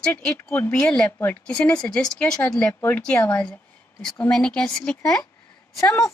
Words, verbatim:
it could be a leopard, किसी ने suggest किया शायद लेपर्ड की आवाज़ है, तो इसको मैंने कैसे लिखा है, सम ऑफ